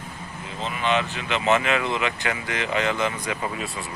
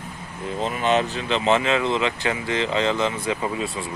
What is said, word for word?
Onun haricinde manuel olarak kendi ayarlarınızı yapabiliyorsunuz.